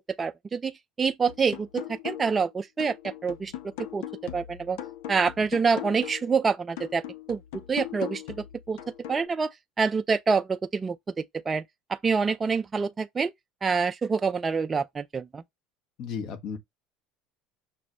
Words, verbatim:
করতে পারবেন। যদি এই পথে এগুতে থাকেন তাহলে অবশ্যই আপনি আপনার অভিষ্ট লক্ষ্যে পৌঁছতে পারবেন এবং আ আপনার জন্য অনেক শুভকামনা যাতে আপনি খুব দ্রুতই আপনার অভিষ্ট লক্ষ্যে পৌঁছাতে পারেন এবং আ দ্রুত একটা অগ্রগতির মুখও দেখতে পারেন। আপনি অনেক, অনেক ভালো থাকবেন। আ শুভকামনা রইলো আপনার জন্য। জি, আপনি